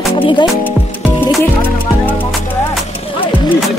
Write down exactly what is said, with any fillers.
अब ये गए, देखिए